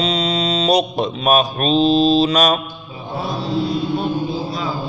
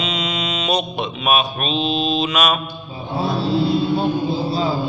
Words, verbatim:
मुक़महून।